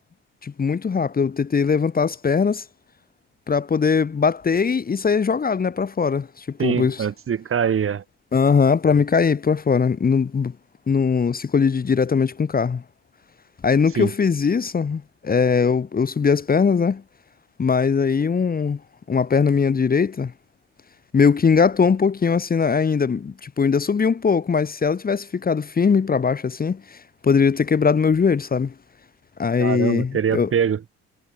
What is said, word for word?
Tipo, muito rápido. Eu tentei levantar as pernas pra poder bater e e sair jogado, né, pra fora. Tipo, Sim, pois- antes de cair. É. aham, pra me cair pra fora. Não, não se colidir diretamente com o carro. Aí no que eu Sim. fiz isso, é, eu, eu subi as pernas, né? Mas aí um, uma perna minha direita meio que engatou um pouquinho assim na- ainda. Tipo, ainda subi um pouco, mas se ela tivesse ficado firme pra baixo assim, poderia ter quebrado meu joelho, sabe? Caramba, Aí teria eu, pego.